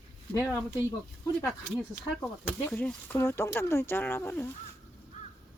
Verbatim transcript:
내가 볼 때 이거 뿌리가 강해서 살 것 같은데? 그래? 그러면 똥장덩이 잘라버려.